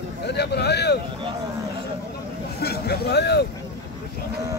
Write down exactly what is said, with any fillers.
يا ابراهيم يا ابراهيم